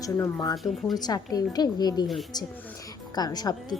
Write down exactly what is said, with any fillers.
জন্য মা তো ভোর চারটে উঠে রেডি হচ্ছে, কারণ সব